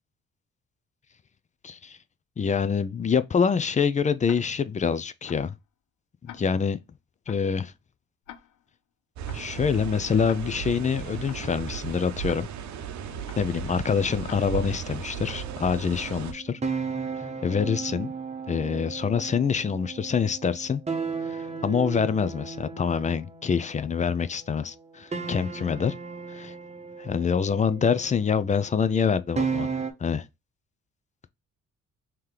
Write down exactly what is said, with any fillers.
Yani yapılan şeye göre değişir birazcık ya. Yani e, şöyle mesela bir şeyini ödünç vermişsindir atıyorum. Ne bileyim arkadaşın arabanı istemiştir. Acil işi olmuştur. E, verirsin. E, sonra senin işin olmuştur. Sen istersin. Ama o vermez mesela. Tamamen keyif yani vermek istemez. Kem küm eder. Yani o zaman dersin ya ben sana niye verdim o zaman? Hani